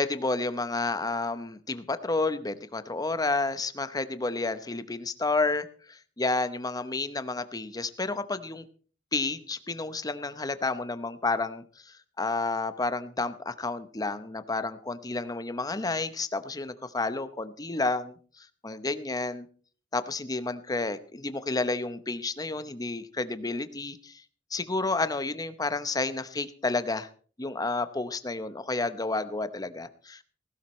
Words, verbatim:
Credible yung mga, um, T V Patrol, twenty-four Oras, mga credible 'yan, Philippine Star, 'yan yung mga main na mga pages. Pero kapag yung page pinost lang ng halata mo namang parang, ah, parang dump account lang na parang konti lang naman yung mga likes, tapos yung nagfa-follow konti lang, mga ganyan. Tapos hindi man cre hindi mo kilala yung page na yun, hindi credibility. Siguro ano, yun na yung parang sign na fake talaga yung, ah, post na yun o kaya gawa-gawa talaga.